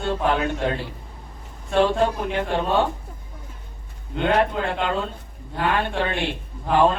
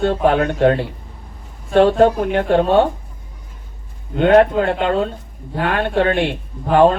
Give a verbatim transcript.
पालन करणे. चौथं पुण्यकर्म वेळात वेळ काढून ध्यान करणे, भावना